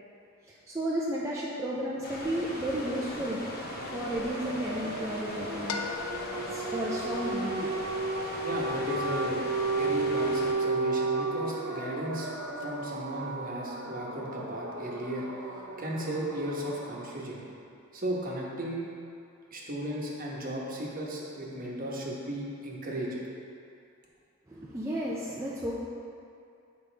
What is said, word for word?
So this mentorship programs can be very useful for reducing unemployment for strong people. Yeah, that is a very wise observation because guidance from someone who has walked the path earlier can save years of confusion. So, connecting students and job seekers with mentors should be encouraged. Yes, let's hope